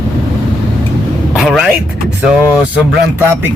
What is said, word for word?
Alright, so sobrang traffic